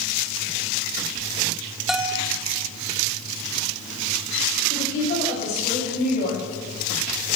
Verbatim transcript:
To the people of the state of New York,